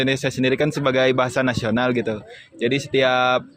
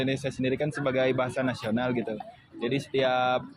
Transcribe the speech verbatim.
Indonesia sendiri kan sebagai bahasa nasional gitu. Jadi setiap